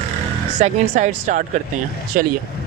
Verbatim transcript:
Second side start करते हैं, चलिए।